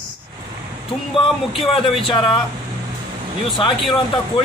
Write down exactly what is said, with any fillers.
ತುಂಬಾ ಮುಖ್ಯವಾದ ವಿಚಾರ, ನೀವು ಸಾಕಿರುವಂತ ಕೋಳಿ